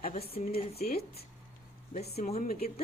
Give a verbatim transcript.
بس من الزيت، بس مهم جدا